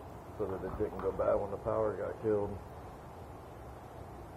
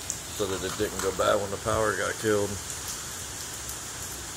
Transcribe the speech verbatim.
so that it didn't go bad when the power got killed.